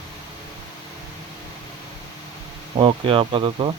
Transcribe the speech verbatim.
ওকে আপাতত